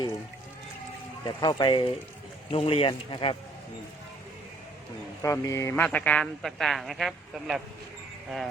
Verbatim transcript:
จะเข้าไปโรงเรียนนะครับก็มีมาตรการต่างๆนะครับสำหรับ